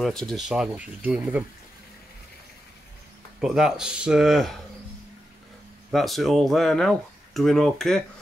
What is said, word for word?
her to decide what she's doing with them. But that's uh, that's it all there now. Doing okay.